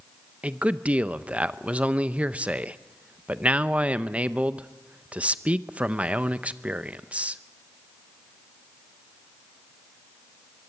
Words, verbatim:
A good deal of that was only hearsay, but now I am enabled to speak from my own experience.